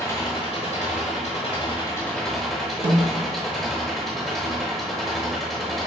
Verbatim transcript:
(no speech)